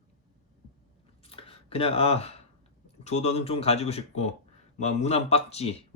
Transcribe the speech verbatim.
그냥 아 조던은 좀 가지고 싶고 막 무난 빡지